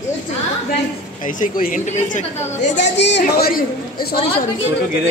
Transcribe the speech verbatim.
ऐसे कोई हिंट मिल सकता है? जी, how are you? Sorry sorry